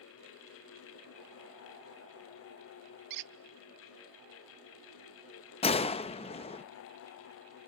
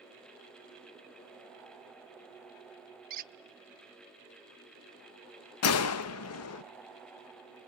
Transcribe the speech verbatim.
(no speech)